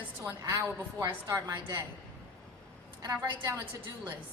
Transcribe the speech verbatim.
to an hour before I start my day. And I write down a to-do list.